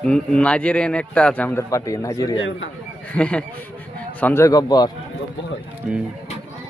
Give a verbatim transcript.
Nigerian একটা আছে আমাদের পার্টি, নাইজেরিয়ান সঞ্জয় গব্বর।